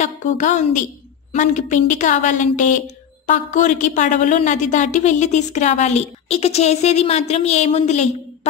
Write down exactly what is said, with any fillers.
తక్కువగా ఉంది. మనకి పిండి కావాలంటే పక్కూరికి పడవలో నది దాటి వెళ్ళి తీసుకురావాలి. ఇక చేసేది మాత్రం ఏముందిలే,